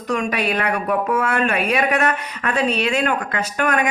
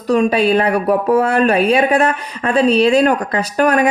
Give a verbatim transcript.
ఉంటాయి. ఇలాగ గొప్పవాళ్ళు అయ్యారు కదా. అతను ఏదైనా ఒక కష్టం అనగా